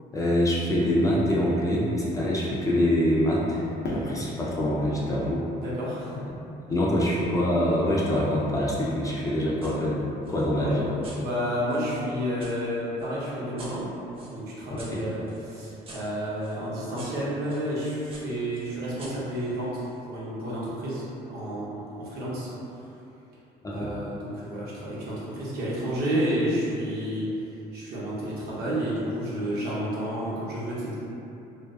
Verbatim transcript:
Euh, je fais des maths et anglais, mais cette année, je fais que les maths. J'apprécie pas trop l'anglais, je t'avoue. Sinon, toi, tu fais quoi? Ouais, je te raconte par la suite, mais tu fais déjà quoi, quoi, quoi dans la vie? D'accord. Bah moi je suis euh, pareil, je fais du droit, donc je travaille Ok. euh, euh, en distanciel et je fais, je suis responsable des ventes pour une pour une entreprise en, en freelance. D'accord. Euh, donc voilà, je travaille avec une entreprise qui est à l'étranger et je suis je suis en télétravail et du coup je gère mon temps comme je veux, et cetera.